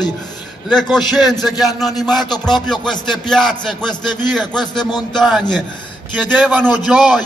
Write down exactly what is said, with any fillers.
Le coscienze che hanno animato proprio queste piazze, queste vie, queste montagne chiedevano gioia.